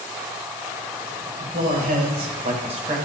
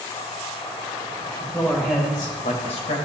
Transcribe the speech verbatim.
People are heads like the strap